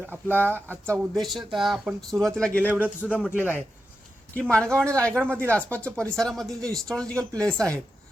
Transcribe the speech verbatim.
आपला आजचा उद्देश त्या आपण सुरुवातीला गेल्या व्हिडिओत सुद्धा म्हटलेला आहे की माणगाव आणि रायगडमधील आसपासच्या परिसरामधील जे हिस्टॉलॉजिकल प्लेस आहेत